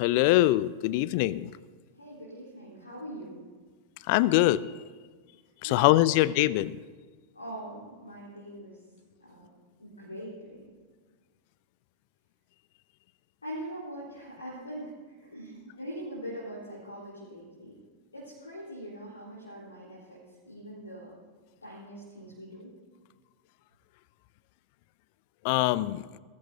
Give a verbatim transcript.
Hello, good evening. Hey, good evening. How are you? I'm good. So, how has your day been? Oh, my day was uh, great today. And you know what? I've been reading a bit about psychology lately. It's crazy, you know, how much our mind affects even the tiniest things we do. Um,